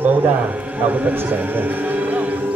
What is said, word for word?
Bouda, I'll be back.